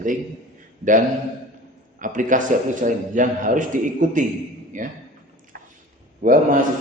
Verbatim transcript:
dan aplikasi-aplikasi yang harus diikuti ya. Wa mahasiswa